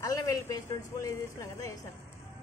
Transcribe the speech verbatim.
అల్లం వెల్లుల్లి పేస్ట్ రెండు స్పూన్లు వేసి తీసుకున్నాం కదా వేసాను.